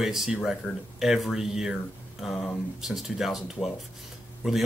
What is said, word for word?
A C record every year um, since two thousand twelve. We're the